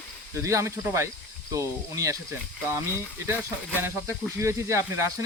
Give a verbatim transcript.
যদিও আমি ছোট ভাই, তো উনি এসেছেন। তো আমি এটা জেনে সবচেয়ে খুশি হয়েছি যে আপনি রাজশাহী